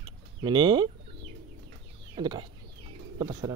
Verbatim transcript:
Mini. Itu guys. Kita sudah.